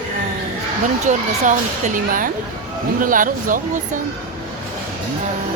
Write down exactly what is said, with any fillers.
birinchi o'rinda sog'lik tilayman. Umrlari uzoq bo'lsin.